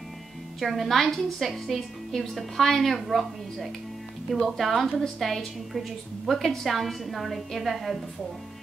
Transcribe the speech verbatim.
During the nineteen sixties, he was the pioneer of rock music. He walked out onto the stage and produced wicked sounds that no one had ever heard before.